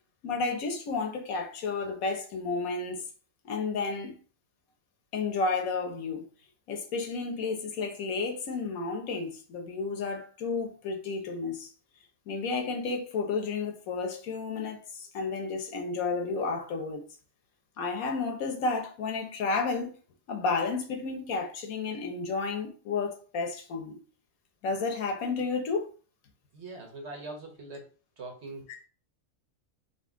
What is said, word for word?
But I just want to capture the best moments and then enjoy the view. Especially in places like lakes and mountains, the views are too pretty to miss. Maybe I can take photos during the first few minutes and then just enjoy the view afterwards. I have noticed that when I travel, a balance between capturing and enjoying works best for me. Does that happen to you too? Yes, but I also feel that talking